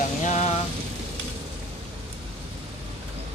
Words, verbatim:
Yang